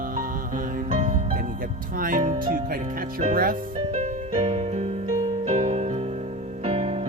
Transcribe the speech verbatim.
Then you have time to kind of catch your breath.